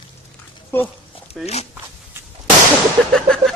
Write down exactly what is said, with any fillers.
Oh, baby.